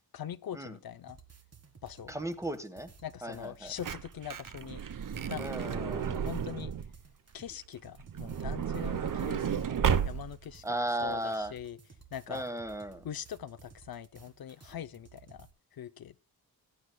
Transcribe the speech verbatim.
上高地みたいな場所、うん、上高地ね、なんかその避暑地的な場所に行ったんだけど、本当に景色がもう団地の動きですよ。山の景色もそうだし、なんか牛とかもたくさんいて、本当にハイジみたいな風景